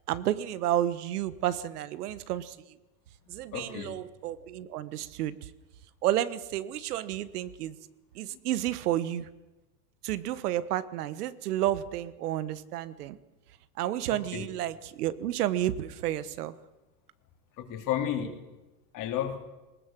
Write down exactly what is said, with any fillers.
I'm talking about you personally. When it comes to you, is it being Okay. loved or being understood? Or let me say, which one do you think is is easy for you to do for your partner? Is it to love them or understand them? And which one do you Okay. like? Your, which one will you prefer yourself? Okay. For me, I love